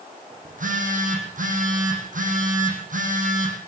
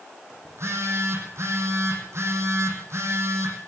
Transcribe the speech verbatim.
(no speech)